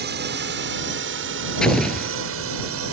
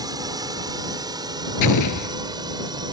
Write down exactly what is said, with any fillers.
(no speech)